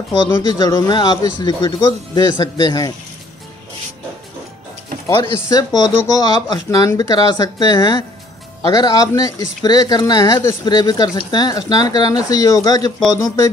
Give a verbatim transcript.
पौधों की जड़ों में आप इस लिक्विड को दे सकते हैं और इससे पौधों को आप स्नान भी करा सकते हैं। अगर आपने स्प्रे करना है तो स्प्रे भी कर सकते हैं। स्नान कराने से ये होगा कि पौधों पे